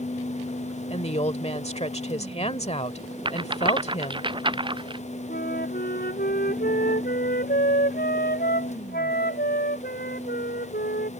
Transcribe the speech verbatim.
And the old man stretched his hands out and felt him.